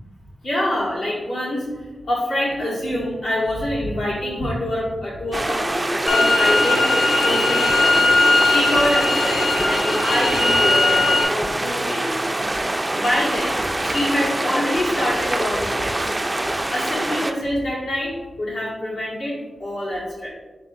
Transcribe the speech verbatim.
Yeah, like once a friend assumed I wasn't inviting her to her uh, to a party because I looked confident. She got upset, like I didn't realize I was too late. By then, she had already started a lot of tension. A simple message that night would have prevented all that stress.